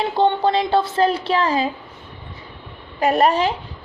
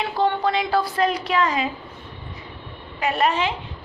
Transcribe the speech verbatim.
Component of cell क्या है? पहला है